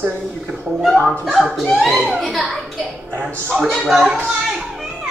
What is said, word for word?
You can hold onto something again and switch legs.